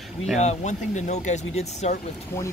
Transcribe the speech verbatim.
We uh, one thing to note, guys, we did start with twenty